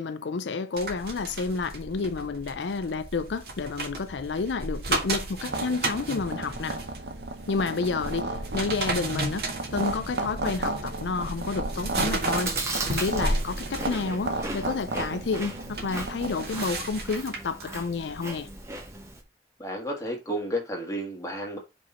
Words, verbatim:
Mình cũng sẽ cố gắng là xem lại những gì mà mình đã đạt được á, để mà mình có thể lấy lại được động lực một cách nhanh chóng khi mà mình học nè. Nhưng mà bây giờ đi, nếu gia đình mình á, Tân có cái thói quen học tập nó không có được tốt lắm mà thôi. Không biết là có cái cách nào á để có thể cải thiện hoặc là thay đổi cái bầu không khí học tập ở trong nhà không nè? Bạn có thể cùng các thành viên bàn